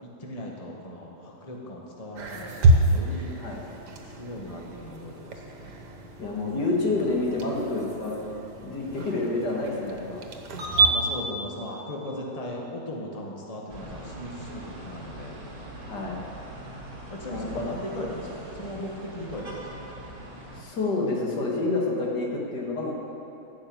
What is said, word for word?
行ってみないとこの迫力感が伝わらないので、よりはいようになっていくことです。いやもう YouTube で見て満足できるレベルじゃないですね。ああそうだと思います。まあ、迫力は絶対音も多分伝わってくるからしにしにくくなので。はい。ちなみにそこは何年ぐらいですか。その目的以外ですか。そうですそうです。イーガスの滝に行くっていうのが